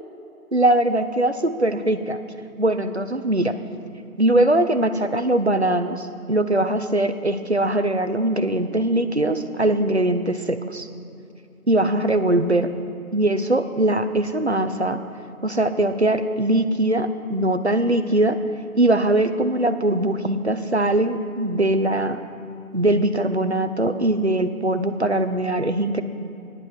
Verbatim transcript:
La verdad queda súper rica. Bueno, entonces mira, luego de que machacas los bananos, lo que vas a hacer es que vas a agregar los ingredientes líquidos a los ingredientes secos y vas a revolver. Y eso, la, esa masa, o sea, te va a quedar líquida, no tan líquida, y vas a ver cómo las burbujitas salen de la, del bicarbonato y del polvo para hornear. Es increíble.